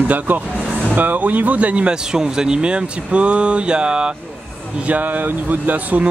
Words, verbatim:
D'accord. Euh, au niveau de l'animation, vous animez un petit peu, il y a, il y a au niveau de la sono